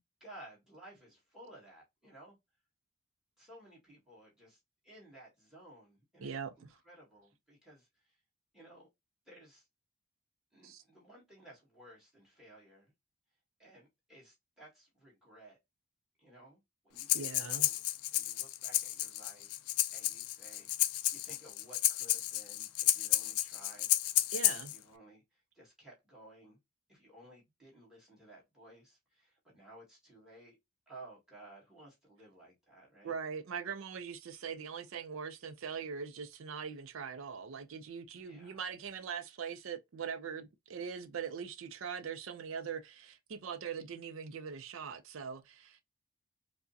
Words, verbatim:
God, life is full of that, you know? So many people are just in that zone, and it's Yep. incredible because, you know, there's n the one thing that's worse than failure, and is that's regret, you know? When you get Yeah. old and you look back at your life and you say you think of what could have been if you'd only tried, if Yeah. you've only just kept going, if you only didn't listen to that voice, but now it's too late. Oh god, who wants to live like that, right? Right, my grandma always used to say the only thing worse than failure is just to not even try at all, like, if you you you Yeah. might have came in last place at whatever it is, but at least you tried, there's so many other people out there that didn't even give it a shot, so